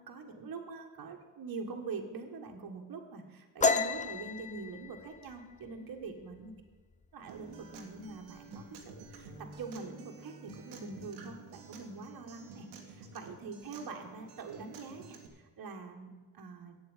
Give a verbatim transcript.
Có những lúc á, có nhiều công việc đến với bạn cùng một lúc mà phải phân bố thời gian cho nhiều lĩnh vực khác nhau, cho nên cái việc mà lại ở lĩnh vực nào nhưng mà bạn có cái sự tập trung vào lĩnh vực khác thì cũng là bình thường thôi, bạn cũng đừng quá lo lắng nè. Vậy thì theo bạn đã tự đánh giá nha, là, à